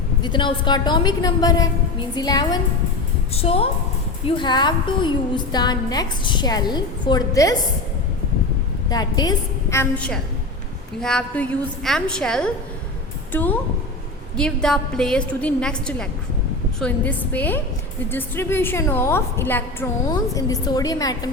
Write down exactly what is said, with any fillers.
जितना उसका atomic number है means eleven. So you have to use the next shell for this, that is M shell. You have to use M shell to give the place to the next electron. So in this way the distribution of electrons in the sodium atom